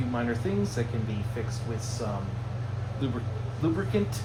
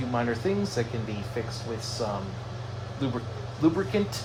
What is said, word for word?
minor things that can be fixed with some lubri lubricant